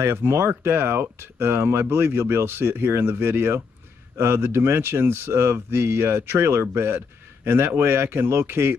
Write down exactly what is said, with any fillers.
I have marked out, um, I believe you'll be able to see it here in the video, uh, the dimensions of the uh, trailer bed, and that way I can locate